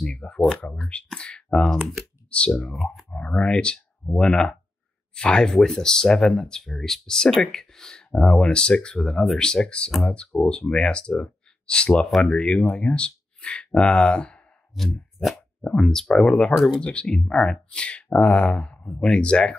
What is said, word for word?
any of the four colors. Um, so, all right. Win a five with a seven. That's very specific. Uh, win a six with another six. Oh, that's cool. Somebody has to slough under you, I guess. Uh, that, that one is probably one of the harder ones I've seen. All right. Uh, win exactly